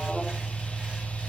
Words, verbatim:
(no speech)